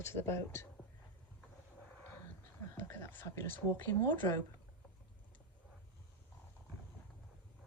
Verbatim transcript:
to the boat. And look at that fabulous walk-in wardrobe.